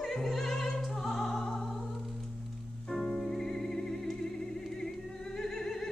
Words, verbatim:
(no speech)